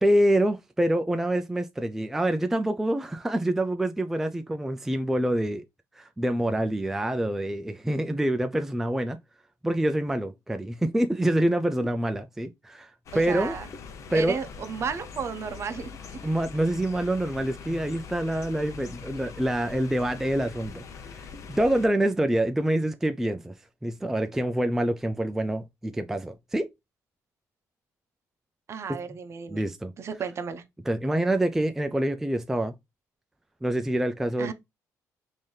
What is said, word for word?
Pero, pero una vez me estrellé. A ver, yo tampoco, yo tampoco es que fuera así como un símbolo de, de moralidad o de, de una persona buena, porque yo soy malo, Cari. Yo soy una persona mala, ¿sí? O Pero, sea, ¿eres pero, o malo o normal? ma- no sé si malo o normal, es que ahí está la, la, difer- la- la- el debate del asunto. Te voy a contar una historia y tú me dices qué piensas. ¿Listo? A ver quién fue el malo, quién fue el bueno y qué pasó. ¿Sí? Ajá, a Es- ver, dime, dime. Listo. Entonces cuéntamela. Entonces, imagínate que en el colegio que yo estaba, no sé si era el caso, Ajá.